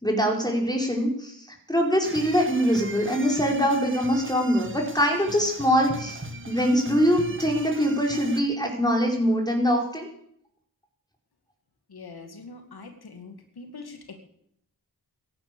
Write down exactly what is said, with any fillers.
Without celebration, progress feels the invisible and the self-doubt becomes stronger. But kind of the small wins, do you think the people should be acknowledged more than the often? Yes, you know, I think people should